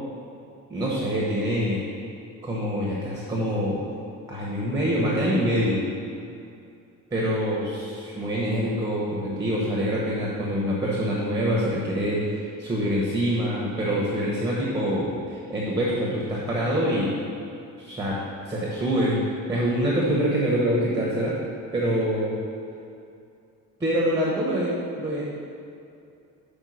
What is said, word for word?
no sé, tiene como ya casi como año y medio, más de año y medio, pero es muy enérgico, cognitivo, se alegra apenas cuando una persona nueva se le quiere subir encima, pero subir encima tipo en tu pecho, o sea, tú estás parado y, o sea, se te sube. Es una costumbre que no he logrado quitársela, pero, pero a lo largo lo he, lo he